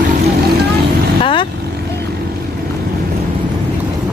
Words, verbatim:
Ha?